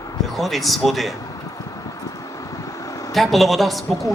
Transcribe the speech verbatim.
виходить з води. Тепла вода спокусує.